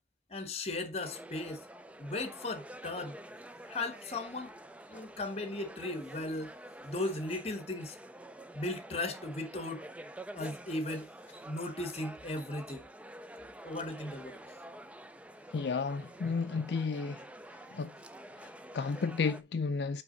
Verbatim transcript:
and share the space. Wait for turn. Help someone combine a tree. Well, those little things build trust without us even noticing everything. What do you think about this? Yeah, mm, the uh, competitiveness